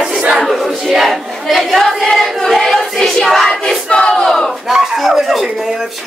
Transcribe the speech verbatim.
Stanu užijem, teď rozjedem tu nejlepší party spolu! Náš tým je řešení nejlepší.